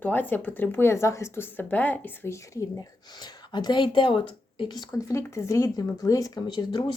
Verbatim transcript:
ситуація потребує захисту себе і своїх рідних. А де йде от якісь конфлікти з рідними, близькими чи з друзями,